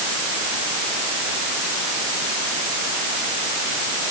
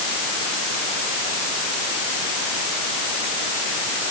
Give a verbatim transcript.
(no speech)